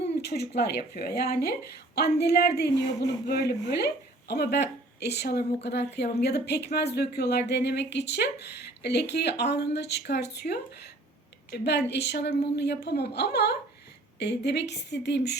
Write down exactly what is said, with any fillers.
çocuklar yapıyor. Yani anneler deniyor bunu böyle böyle. Ama ben eşyalarımı o kadar kıyamam. Ya da pekmez döküyorlar denemek için. Lekeyi anında çıkartıyor. Ben eşyalarımı onu yapamam ama e, demek istediğim şu.